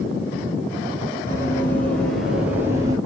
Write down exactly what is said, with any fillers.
(no speech)